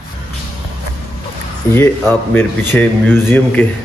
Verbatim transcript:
ये आप मेरे पीछे म्यूज़ियम के